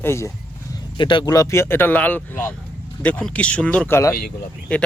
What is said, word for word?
এই যে এটা গোলাপি, এটা লাল লাল, দেখুন কি সুন্দর কালার। এই যে গোলাপি, এটা